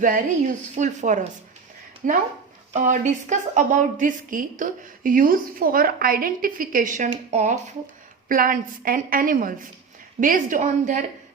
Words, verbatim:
very useful for us. Now uh, discuss about this key. So use for identification of plants and animals based on their